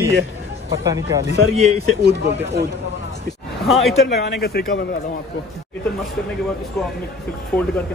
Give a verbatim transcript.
ये पता नहीं क्या सर, ये इसे ऊद बोलते हैं, ऊद। हाँ, इतर लगाने का तरीका मैं बताता हूँ आपको। इतर मस्त करने के बाद इसको आपने फोल्ड करके